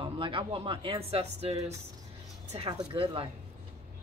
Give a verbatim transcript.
Like, I want my ancestors to have a good life.